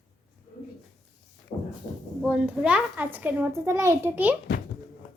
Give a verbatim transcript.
বন্ধুরা আজকের মতো তাহলে এটুকুই।